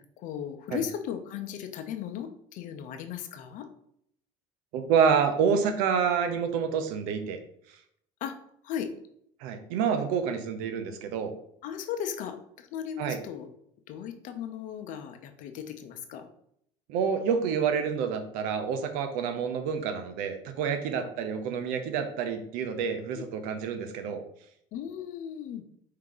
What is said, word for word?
こう、ふるはい。さとを感じる食べ物っていうのはありますか？僕は大阪にもともと住んでいて、あ、はい。はい、今は福岡に住んでいるんですけど、あ、そうですか。となりまはい、すと、どういったものがやっぱり出てきますか？もうよく言われるのだったら、大阪は粉もんの文化なので、たこ焼きだったり、お好み焼きだったりっていうので、ふるさとを感じるんですけど、うーん。